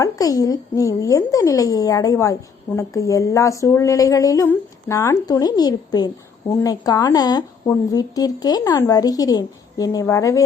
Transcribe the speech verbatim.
வாழ்க்கையில் நீ உயர்ந்த நிலையை அடைவாய். உனக்கு எல்லா சூழ்நிலைகளிலும் நான் துணை நிற்பேன். உன்னை காண உன் வீட்டிற்கே நான் வருகிறேன். என்னை வரவே